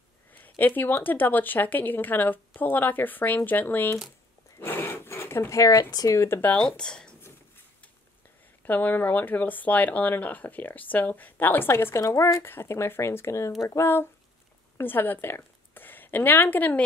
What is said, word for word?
If you want to double check it, you can kind of pull it off your frame gently, compare it to the belt. Because I remember I want it to be able to slide on and off of here. So that looks like it's going to work. I think my frame's going to work well. Just have that there. And now I'm going to make